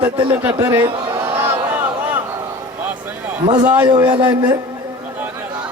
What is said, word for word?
तेले टटरे मजा आयो यार इन्हें